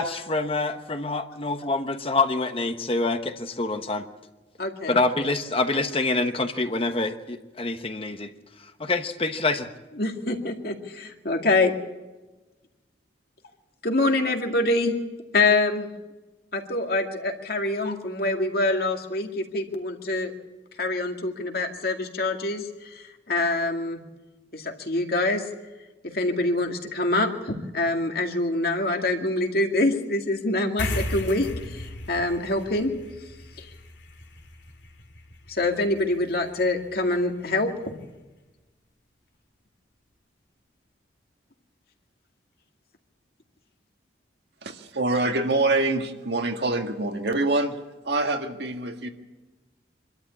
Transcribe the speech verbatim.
from uh, from North Womber to Hartley Whitney to uh, get to school on time. Okay. But I'll be list I'll be listening in and contribute whenever anything needed. Okay, speak to you later. Okay. Good morning, everybody. Um, I thought I'd uh, carry on from where we were last week. If people want to carry on talking about service charges, um, it's up to you guys. If anybody wants to come up, um, as you all know, I don't normally do this. This is now my second week um, helping. So if anybody would like to come and help. All right, good morning. Good morning, Colin. Good morning, everyone. I haven't been with you